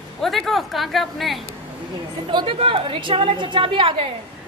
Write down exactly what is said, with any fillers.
वो देखो कहाँ का अपने, वो देखो रिक्शा वाले चचा भी आ गए हैं।